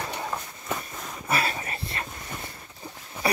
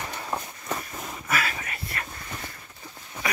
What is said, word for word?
Ай, блядь.